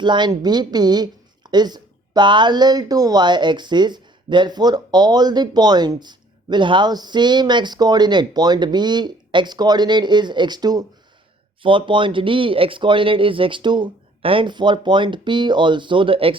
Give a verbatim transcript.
line B P is parallel to y-axis. Therefore, all the points will have same x coordinate. Point B, x coordinate is x two. For point D, x coordinate is x two. And for point P also, the x